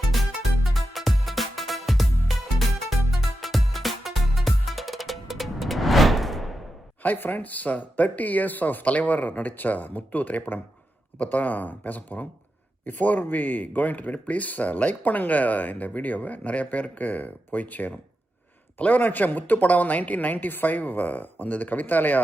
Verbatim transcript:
Hi friends, thirty years of தலைவர் நடித்த முத்து திரைப்படம் இப்போ தான் பேச போகிறோம். Before we going to video, please like பண்ணுங்கள். இந்த வீடியோவை நிறைய பேருக்கு போய் சேரும். தலைவர் நடித்த முத்து படம் நைன்டீன் நைன்டி ஃபைவ் வந்தது. கவிதாலயா